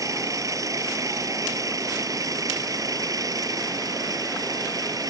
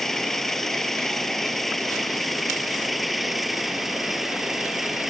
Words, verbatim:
(no speech)